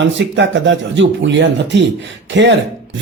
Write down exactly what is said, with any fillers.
માનસિકતા કદાચ હજુ ભૂલ્યા નથી. ખેર